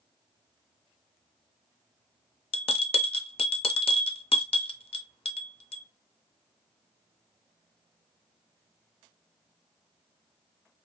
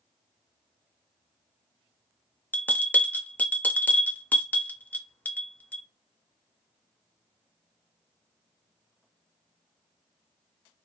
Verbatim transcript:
(no speech)